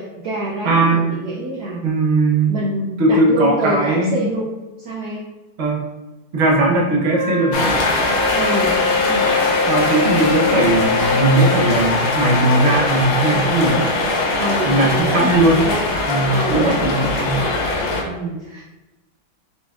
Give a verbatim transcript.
Cà ra thì À, mình nghĩ rằng ừm, mình từ đặt từ luôn có từ cái K-F-C luôn. Sao em? Ờ, gà rán đặt từ K-F-C luôn hả? Ừ. Ờ, thế thì mình sẽ phải mình sẽ phải, ờ, bày nó ra thành những cái gì đó, Ừ, mình làm sẵn luôn, ờ, Ờ, đúng rồi. ừm.